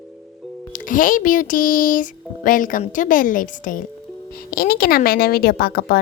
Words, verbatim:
Hey beauties, welcome to Belle Lifestyle. இன்னைக்கு நம்ம என்ன வீடியோ பார்க்க போறோம்